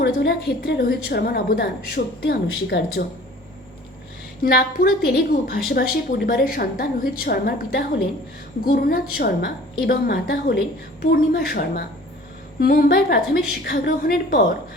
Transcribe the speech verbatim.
গড়ে তোলার ক্ষেত্রে রোহিত শর্মার অবদান সত্যি অনস্বীকার্য। নাগপুরে তেলেগু ভাষাভাষী পরিবারের সন্তান রোহিত শর্মার পিতা হলেন গুরুনাথ শর্মা এবং মাতা হলেন পূর্ণিমা শর্মা। মুম্বাই প্রাথমিক শিক্ষা গ্রহণের পর